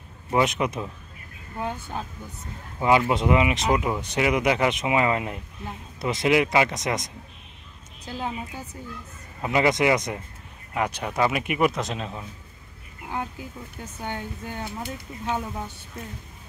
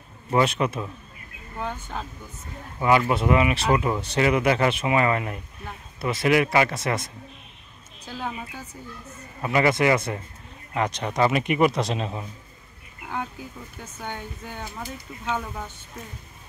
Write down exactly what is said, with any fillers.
বয়স কত? বয়স আট বছর। আট বছর তো অনেক ছোট, ছেলে তো দেখার সময় হয় নাই। তো ছেলে কার কাছে আছে? ছেলে আমার কাছেই আছে। আপনার কাছেই আছে? আচ্ছা, তো আপনি কি করতেছেন এখন? আর কি করতে চাই যে আমার একটু ভালোবাসবে।